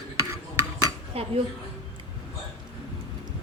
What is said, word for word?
แซ่บอยู่